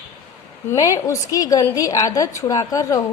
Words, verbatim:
मैं उसकी गंदी आदत छुड़ाकर रहूं।